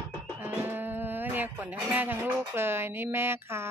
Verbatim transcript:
เออเนี่ยขนทั้งแม่ทั้งลูกเลยนี่แม่เขา